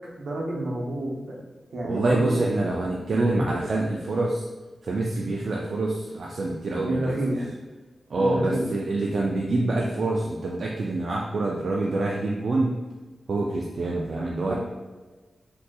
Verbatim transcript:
ده راجل موهوب يعني. والله بص، احنا لو هنتكلم على خلق الفرص، فميسي بيخلق فرص احسن بكتير قوي من كريستيانو. مفيش. اه ده بس مفيش. اللي كان بيجيب بقى الفرص، انت متاكد ان معاه كرة الراجل ده رايح يجيب جون، هو كريستيانو، فاهم اللي هو